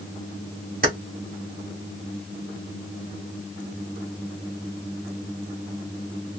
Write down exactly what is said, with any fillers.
(no speech)